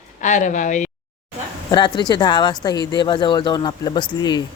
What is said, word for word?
अरे बाबा रात्रीचे दहा वाजता ही देवाजवळ जाऊन आपल्या बसली.